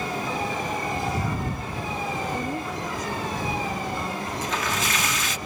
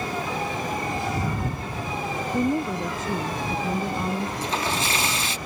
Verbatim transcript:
Remember the keys to turn it on.